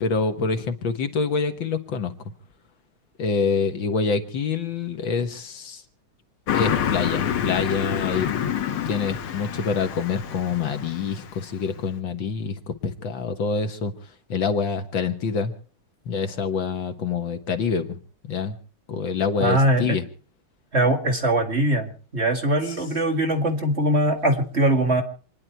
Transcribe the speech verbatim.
pero por ejemplo Quito y Guayaquil los conozco. Eh, y Guayaquil es, es playa, playa, y tienes mucho para comer como mariscos, si quieres comer mariscos, pescado, todo eso. El agua calentita, ya es agua como de Caribe, po, ¿ya? O el agua es Ah, tibia. eh, eh, es agua tibia. Ya eso igual lo creo que lo encuentro un poco más atractivo, algo más.